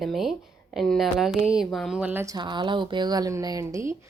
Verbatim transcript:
And అలాగే ఈ వాము వల్ల చాలా ఉపయోగాలు ఉన్నాయండి.